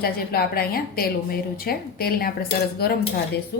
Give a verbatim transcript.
જેટલું આપણે અહીંયા તેલ ઉમેર્યું છે. તેલને આપણે સરસ ગરમ થવા દેશું.